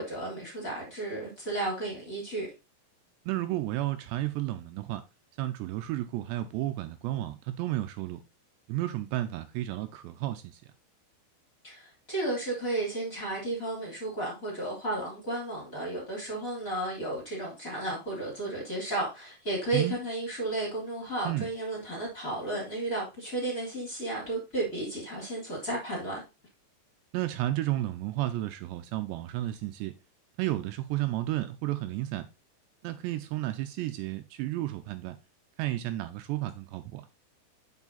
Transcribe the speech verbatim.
或者美术杂志资料更有依据。那如果我要查一幅冷门的画，像主流数据库还有博物馆的官网，它都没有收录，有没有什么办法可以找到可靠信息啊？这个是可以先查地方美术馆或者画廊官网的，有的时候呢有这种展览或者作者介绍，也可以看嗯看艺术类公众号、专嗯，业论坛的讨论。那遇到不确定的信息啊，多对比几条线索再判断。那查这种冷门画作的时候，像网上的信息，它有的是互相矛盾或者很零散，那可以从哪些细节去入手判断，看一下哪个说法更靠谱啊？